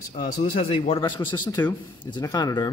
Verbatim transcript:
Uh, so this has a water vesicle system too. It's an echinoderm.